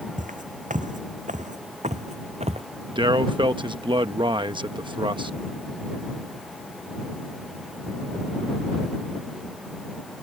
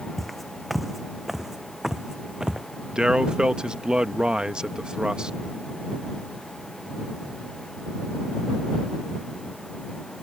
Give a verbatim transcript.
Darrow felt his blood rise at the thrust.